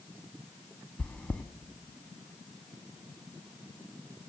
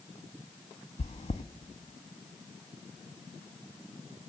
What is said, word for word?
(no speech)